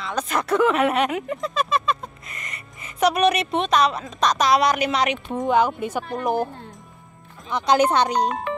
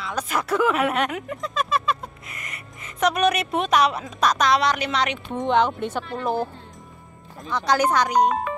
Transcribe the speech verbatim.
Males aku malan. sepuluh ribu tak tawar lima ribu, aku beli sepuluh kali sari.